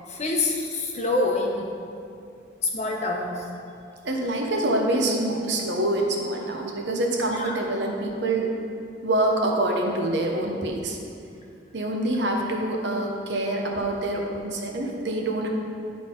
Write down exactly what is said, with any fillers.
feels slow in small towns. And life is always sm- slow in small towns because it's comfortable and people work according to their own pace. They only have to uh, care about their own self. They don't